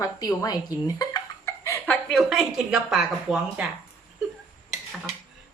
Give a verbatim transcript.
ผักติวไม่กินผักติวไม่กินกับปลากระป๋องจ้ะ